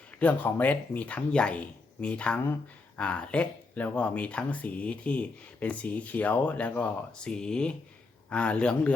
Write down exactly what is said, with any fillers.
เรื่องของเมล็ดมีทั้งใหญ่มีทั้งเล็กแล้วก็มีทั้งสีที่เป็นสีเขียวแล้วก็สีเหลืองเหลือง